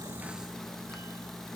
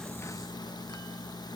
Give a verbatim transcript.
(no speech)